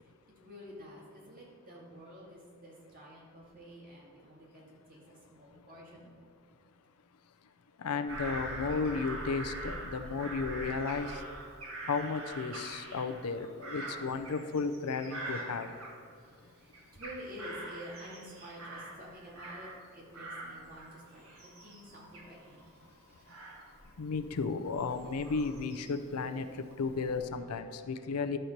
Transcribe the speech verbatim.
It really does. It's like the world is this giant buffet and we only get to taste a small portion. And the more you taste, the more you realize how much is out there. It's wonderful craving to have. It really is. eh, I'm inspired just talking about it. It makes me want to start cooking something right now. Me too. Uh, maybe we should plan a trip together sometimes. We clearly